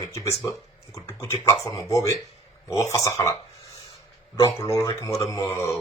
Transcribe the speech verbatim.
ci bés ba nga dugg ci plateforme boobee nga wax fa sa xalaat donc loolu rek moo dem